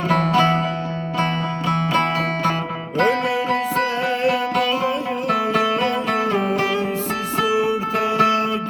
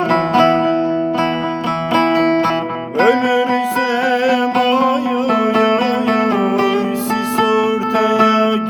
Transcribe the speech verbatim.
Ölürsem ay ay ay ay, siz ortaya